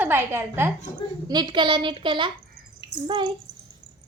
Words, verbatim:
Bye करतात. नीट कला नीट कला बाय.